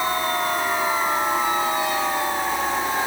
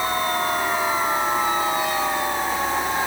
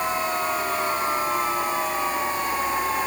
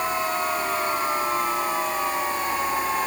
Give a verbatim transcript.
(no speech)